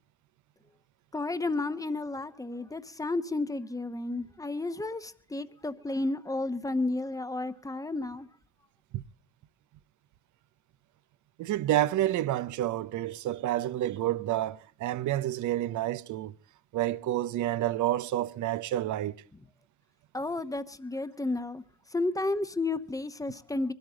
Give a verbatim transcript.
Cardamom in a latte? That sounds intriguing. I usually stick to plain old vanilla or caramel. You should definitely branch out. It's surprisingly good. The ambience is really nice too, very cozy and a lots of natural light. Oh, that's good to know. Sometimes new places can be